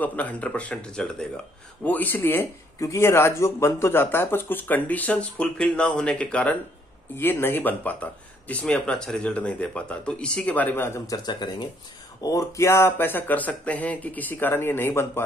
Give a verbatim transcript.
तो अपना hundred percent result देगा। वो इसलिए क्योंकि ये राजयोग बन तो जाता है, पर कुछ कंडीशंस फुलफिल ना होने के कारण ये नहीं बन पाता, जिसमें अपना अच्छा रिजल्ट नहीं दे पाता। तो इसी के बारे में आज हम चर्चा करेंगे, और क्या आप ऐसा कर सकते हैं कि किसी कारण ये नहीं बन पा